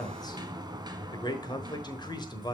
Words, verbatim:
The great conflict increased in violence.